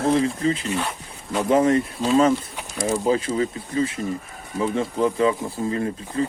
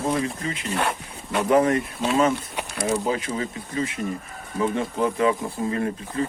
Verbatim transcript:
Були відключені. На даний момент, я бачу, ви підключені. Ми будемо складати акт на самовільне підключення.